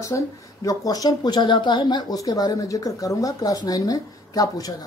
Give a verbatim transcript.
जो क्वेश्चन पूछा जाता है मैं उसके बारे में जिक्र करूंगा क्लास नाइन में क्या पूछा जाता है।